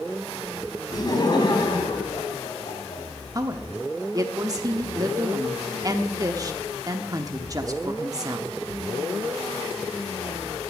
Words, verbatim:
However, it was he lived alone and fished and hunted just for himself.